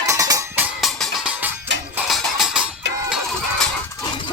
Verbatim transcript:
(no speech)